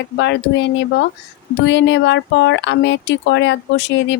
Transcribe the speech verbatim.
একবার ধুয়ে নেব। ধুয়ে নেবার পর আমি একটি কড়াই বসিয়ে দিব।